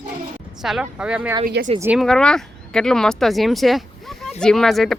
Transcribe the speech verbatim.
ચાલો હવે અમે આવી ગયા છીએ જીમ કરવા. કેટલું મસ્ત જીમ છે. જીમમાં જઈ તો